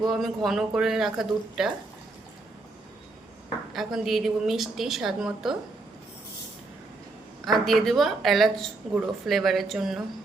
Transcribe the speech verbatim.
আমি ঘন করে রাখা দুধটা এখন দিয়ে দেব মিষ্টি স্বাদ মতো আর দিয়ে দেব এলাচ গুঁড়ো ফ্লেভারের জন্য।